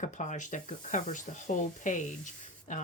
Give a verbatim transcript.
decoupage that covers the whole page.